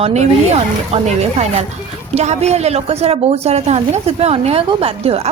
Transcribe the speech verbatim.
अनेबी ही अनेबे final जहाँ भी हेले लोक सारा बहुत सारा था ना से अनेक बाध्य।